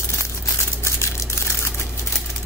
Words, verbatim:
(no speech)